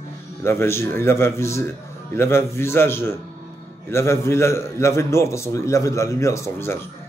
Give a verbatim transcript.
Il avait, il avait, un, visage, il avait un visage, il avait, il avait une or dans son, il avait de la lumière dans son visage.